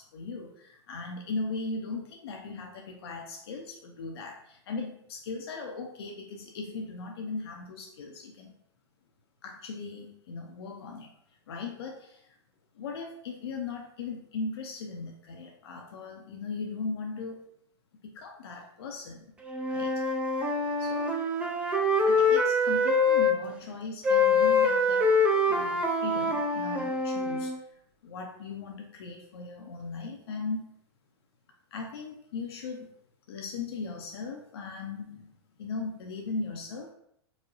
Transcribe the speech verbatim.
for you, and in a way you don't think that you have the required skills to do that. I mean, skills are okay, because if you do not even have those skills, you can actually, you know, work on it, right? But what if if you're not even interested in that career path, or you know, you don't want to become that person, right? So I think it's completely your choice, and you get that uh, freedom, you know, to choose what you want to create for your own life. And I think you should listen to yourself and, you know, believe in yourself,